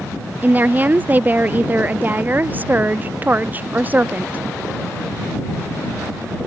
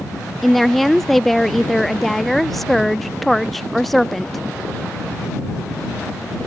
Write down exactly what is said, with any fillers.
In their hands they bear either a dagger, scourge, torch, or serpent.